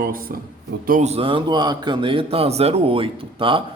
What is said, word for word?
Nossa, eu estou usando a caneta zero oito, tá?